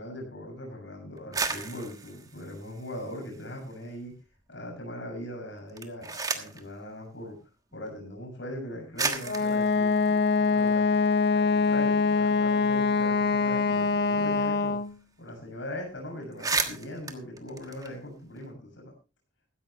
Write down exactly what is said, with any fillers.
Deporte, Fernando, al fútbol. Tú, tú eres buen jugador, que te vas a poner ahí a darte mala vida, a dejar ahí a, a entrenar por, por atender un sueño que creo que no con la señora esta, ¿no? Que te va pidiendo, que tuvo problemas de con tu primo, entonces no.